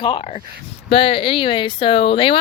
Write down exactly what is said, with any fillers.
car. But anyway, so they went